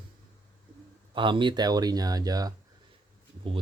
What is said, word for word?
pahami teorinya aja.